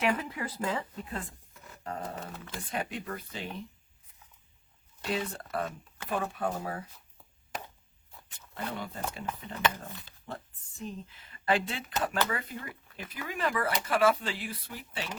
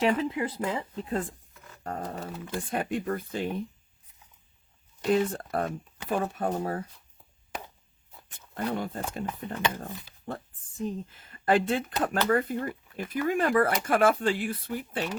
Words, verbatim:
Stampin' Pierce mat, because um, this Happy Birthday is a photopolymer. I don't know if that's going to fit under though. Let's see. I did cut, remember, if you, if you remember, I cut off the You Sweet Thing.